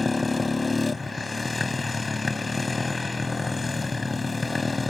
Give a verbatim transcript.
(no speech)